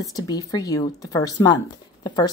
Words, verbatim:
is to be for you the first month. The first